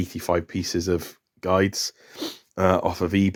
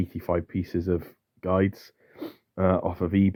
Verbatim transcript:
eighty-five pieces of guides uh, off of eBay.